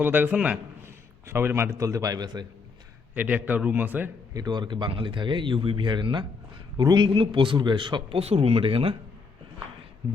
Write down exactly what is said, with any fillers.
তলে দেখছেন না সবাই মাটির তলতে পাইপ আছে। এটি একটা রুম আছে, এটাও আর কি বাঙালি থাকে, ইউপি বিহারের না। রুম কিন্তু প্রচুর গায়ে, সব প্রচুর রুম এটাকে না।